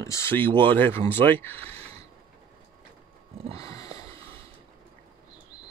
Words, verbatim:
Let's see what happens, eh?